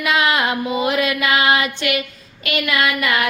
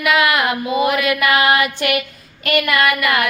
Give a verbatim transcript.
ના મોર નાચે એના ના